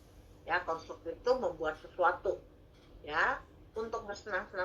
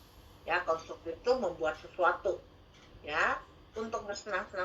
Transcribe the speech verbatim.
Ya, konstruktif itu membuat sesuatu ya untuk bersenang-senang